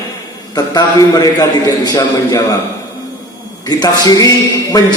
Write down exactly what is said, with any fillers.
tetapi mereka tidak bisa menjawab. Ditafsiri menjawab.